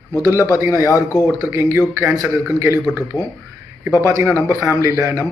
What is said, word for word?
முதல்ல பார்த்தீங்கன்னா யாருக்கோ ஒருத்தருக்கு எங்கேயோ கேன்சர் இருக்குன்னு கேள்விப்பட்டிருப்போம். இப்போ பார்த்தீங்கன்னா நம்ம ஃபேமிலியில் நம்ம